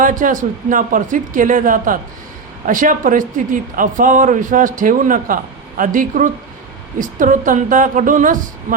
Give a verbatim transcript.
च्या सूचना प्रसिद्ध केल्या जातात. अशा परिस्थितीत अफवावर विश्वास ठेवू नका. अधिकृत स्त्रोतांकडूनच